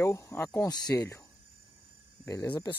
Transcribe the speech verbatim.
Eu aconselho. Beleza, pessoal?